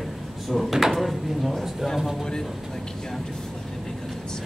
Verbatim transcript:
So, it was being noticed. Demo would it, like, you have to flip it because it's